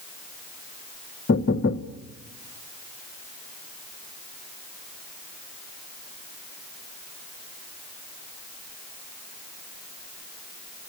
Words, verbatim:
(no speech)